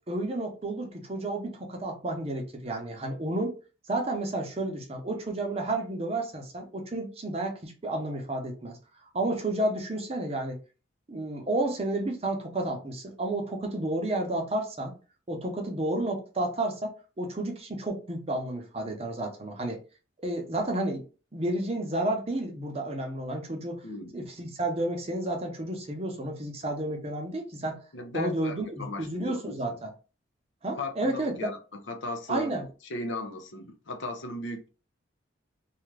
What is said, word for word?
öyle nokta olur ki çocuğa bir tokat atman gerekir yani. Hani onun zaten mesela şöyle düşün. O çocuğa böyle her gün döversen sen, o çocuk için dayak hiçbir anlam ifade etmez. Ama çocuğa düşünsene yani on senede bir tane tokat atmışsın ama o tokatı doğru yerde atarsan, o tokatı doğru noktada atarsan o çocuk için çok büyük bir anlam ifade eder zaten o. Hani e, zaten hani vereceğin zarar değil burada önemli olan. Çocuğu hmm. fiziksel dövmek, senin zaten çocuğu seviyorsun. Onu fiziksel dövmek önemli değil ki. Sen onu dövdün, üzülüyorsun zaten. Ha? Evet evet. Yaratmak, hatasını, aynen. Şeyini anlasın. Hatasının büyük